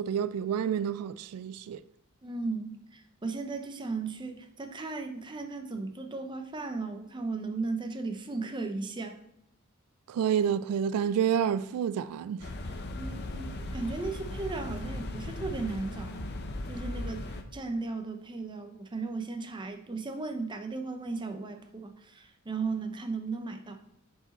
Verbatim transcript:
的要比外面的好吃一些。嗯，我现在就想去再看看看怎么做豆花饭了，我看我能不能在这里复刻一下。可以的，可以的，感觉有点儿复杂。感觉那些配料好像也不是特别难找，就是那个蘸料的配料，反正我先查，我先问，打个电话问一下我外婆，然后呢看能不能买到。